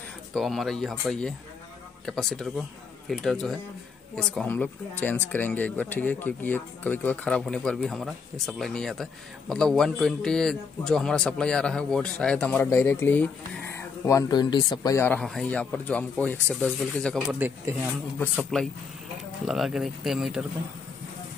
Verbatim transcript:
तो हमारा यहाँ पर ये कैपेसिटर को फिल्टर जो है इसको हम लोग चेंज करेंगे एक बार, ठीक है, क्योंकि ये कभी कभी ख़राब होने पर भी हमारा ये सप्लाई नहीं आता है। मतलब वन ट्वेंटी जो हमारा सप्लाई आ रहा है वो शायद हमारा डायरेक्टली वन ट्वेंटी सप्लाई आ रहा है यहाँ पर, जो हमको एक सौ दस वोल्ट की जगह पर देखते हैं हम। एक बार सप्लाई लगा के देखते हैं मीटर को।